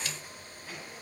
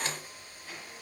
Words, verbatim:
(no speech)